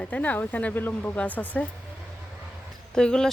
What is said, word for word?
তাই না, ওইখানে বিলম্ব গাছ আছে। তো এগুলো